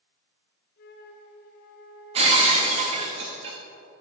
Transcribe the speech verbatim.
(no speech)